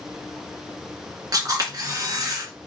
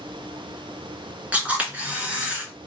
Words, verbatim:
(no speech)